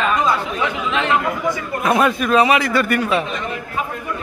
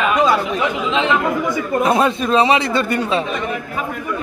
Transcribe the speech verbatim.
আমার শুরু আমারই তোর দিন পা